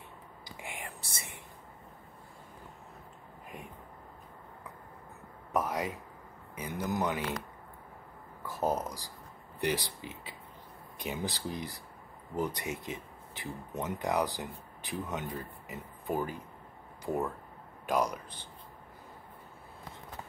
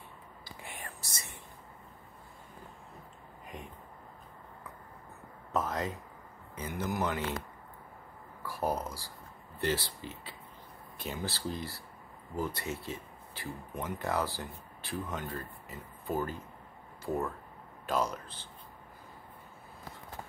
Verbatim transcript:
A M C. Hey, buy in the money calls this week. Gamma Squeeze will take it to one thousand two hundred forty-four dollars.